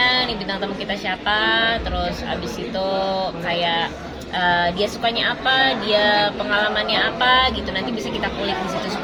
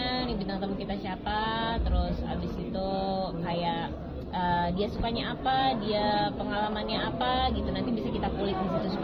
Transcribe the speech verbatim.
Ini bintang tamu kita siapa, terus abis itu kayak uh, dia sukanya apa, dia pengalamannya apa gitu, nanti bisa kita kulik di situ.